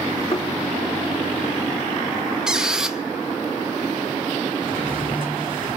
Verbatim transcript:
(no speech)